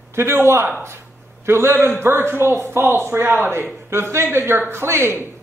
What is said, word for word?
To do what? To live in virtual false reality. To think that you're clean,